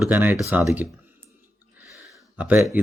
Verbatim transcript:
കൊടുക്കാനായിട്ട് സാധിക്കും. അപ്പോൾ